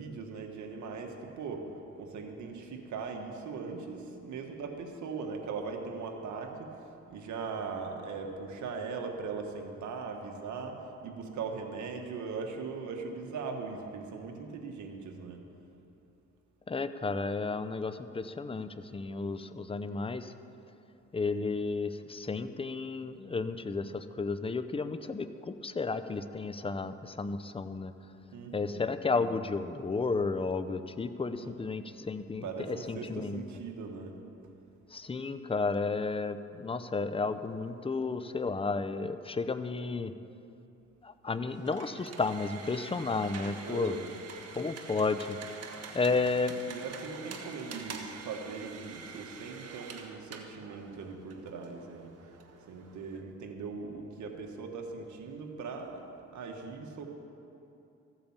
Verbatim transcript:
vídeos, né, de animais que, pô, consegue identificar isso antes mesmo da pessoa, né, que ela vai ter um ataque e já é, puxar ela para ela sentar, avisar e buscar o remédio. Eu acho, eu acho bizarro isso, porque eles são muito inteligentes, né? É, cara, é um negócio impressionante, assim, os, os animais, eles sentem antes essas coisas, né? E eu queria muito saber como será que eles têm essa, essa noção, né? É, será que é algo de odor ou algo do tipo, ou eles simplesmente sentem, Parece é sentimento? Sentido, né? Sim, cara, é, nossa, é algo muito, sei lá, é, chega a me, a me, não assustar, mas impressionar, né? Pô, como pode? É...